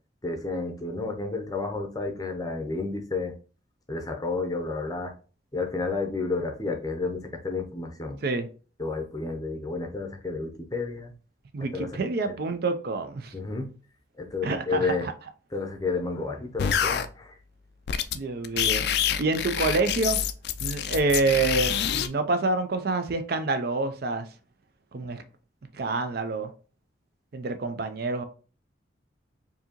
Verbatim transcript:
te decían que no, aquí en el trabajo, ¿sabes? Que es la- el índice, el desarrollo, bla, bla, bla. Y al final hay bibliografía, que es de donde sacaste la información. Sí, Yo voy pudiendo y dije, bueno, esto lo saqué de Wikipedia, esto lo saqué, wikipedia punto com. ujú, esto lo saqué de, esto lo saqué de Mango Bajito. Dios mío. ¿Y en tu colegio eh, no pasaron cosas así escandalosas, como un es- escándalo entre compañeros?